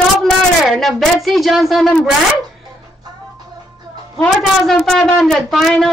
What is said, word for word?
Top loader na Betsy Johnson ng brand. four thousand five hundred. Final